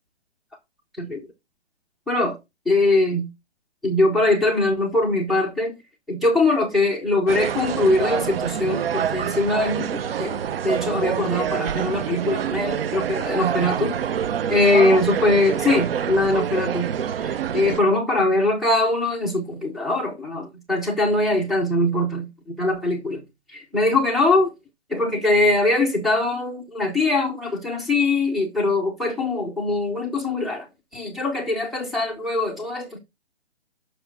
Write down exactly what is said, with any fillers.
Terrible. Bueno, eh, y yo para ir terminando por mi parte, yo como lo que logré concluir de la situación, porque hace un año, eh, de hecho había acordado para hacer una película con él, creo que de Nosferatu, eh, eso fue, sí, la de Nosferatu, eh, fuimos para verlo cada uno desde su computador, bueno, están chateando ahí a distancia, no importa, ahí está la película. Me dijo que no, eh, porque que había visitado una tía, una cuestión así, y, pero fue como, como una cosa muy rara. Y yo lo que tiré a pensar luego de todo esto